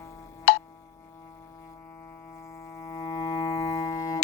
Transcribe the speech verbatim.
(no speech)